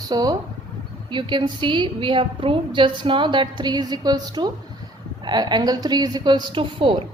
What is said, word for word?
So you can see we have proved just now that three is equals to uh, angle three is equals to four.